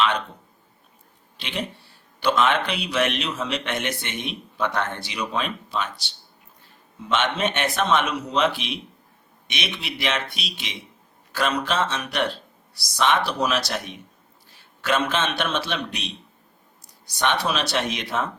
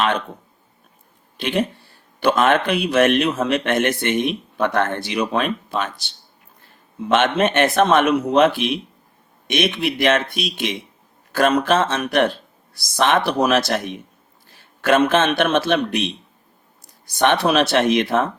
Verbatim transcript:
Are को, ठीक है। तो आर का ये वैल्यू हमें पहले से ही पता है ज़ीरो पॉइंट पाँच। बाद में ऐसा मालूम हुआ कि एक विद्यार्थी के क्रम का अंतर सात होना चाहिए। क्रम का अंतर मतलब डी सात होना चाहिए था,